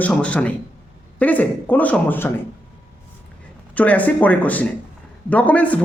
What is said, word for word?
সমস্যা নেই, ঠিক আছে, কোনো সমস্যা নেই। চলে আসি পরের কোশ্চেনে। ডকুমেন্টস